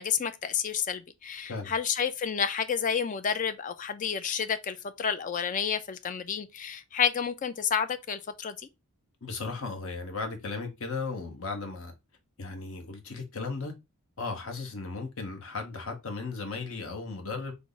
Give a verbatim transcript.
جسمك تأثير سلبي. فعلًا. هل شايف إن حاجة زي مُدرِّب أو حد يرشدك الفترة الأولانية في التمرين، حاجة ممكن تساعدك الفترة دي؟ بصراحة آه، يعني بعد كلامِك كده وبعد ما يعني قُلتِ لي الكلام ده، آه، حاسس إن ممكن حد حتى من زمايلي أو مُدرِّب